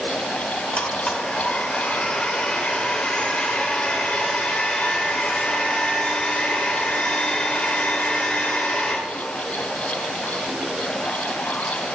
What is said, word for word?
(no speech)